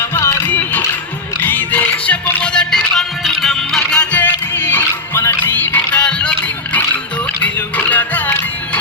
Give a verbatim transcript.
ఈ దేశపు మొదటి పంతు నమ్మగజేది మన జీవితాల్లో దింపిందో పిలుగుల దారి.